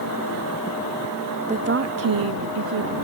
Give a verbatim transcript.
The thought came, if it